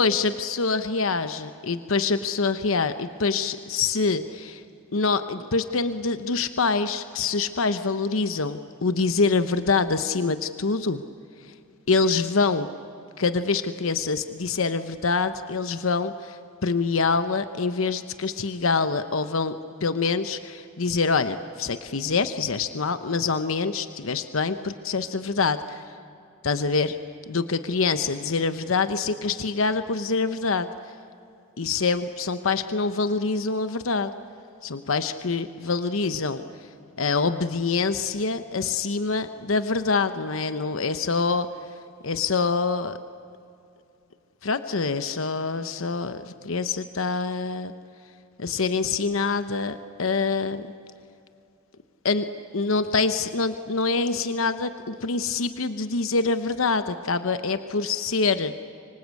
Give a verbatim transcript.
Depois, se a pessoa reage, e depois se a pessoa reage, e depois se... No, depois depende de, dos pais, que se os pais valorizam o dizer a verdade acima de tudo, eles vão, cada vez que a criança disser a verdade, eles vão premiá-la em vez de castigá-la, ou vão, pelo menos, dizer, olha, sei que fizeste, fizeste mal, mas ao menos estiveste bem porque disseste a verdade. Estás a ver? Do que a criança dizer a verdade e ser castigada por dizer a verdade. Isso é, são pais que não valorizam a verdade. São pais que valorizam a obediência acima da verdade, não é? Não, é só... É só... Pronto, é só... só a criança está a, a ser ensinada a... a não, tem, não, não é ensinada o princípio de dizer a verdade. Acaba... É por ser...